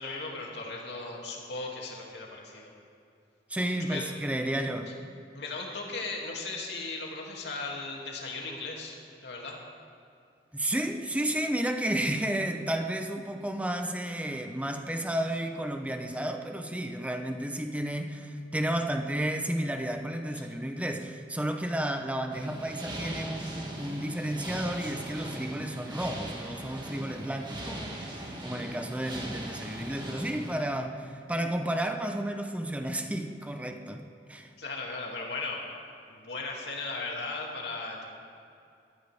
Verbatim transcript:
lo mismo, pero el Torrezno supongo que se refiere a parecido. Sí, Pues pues me, creería yo. me da un toque, no sé si lo conoces, al desayuno inglés, la verdad. Sí, sí, sí, mira que tal vez un poco más, eh, más pesado y colombianizado, pero sí, realmente sí tiene, tiene bastante similaridad con el desayuno inglés. Solo que la, la bandeja paisa tiene un, un diferenciador y es que los frijoles son rojos, no son frijoles blancos como, como en el caso del, del desayuno inglés. Pero sí, para, para comparar más o menos funciona así, correcto. Claro, claro, pero bueno, buena cena, la verdad, para